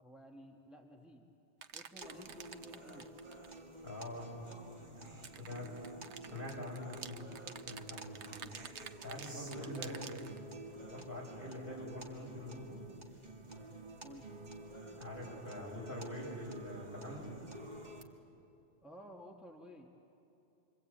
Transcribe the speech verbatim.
هو يعني لا مزيد، اسمه مدينة روبن ويليامز. اه سمعت سمعت عنها. تعالى برضه كده برضه عارف ايه اللي حلو برضه. قول لي. عارف ووتر واي تمام؟ اه ووتر واي